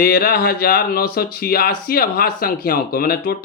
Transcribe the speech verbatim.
तेरह हजार नौ सौ छियासी अभाज्य संख्याओं को, मैंने टोटल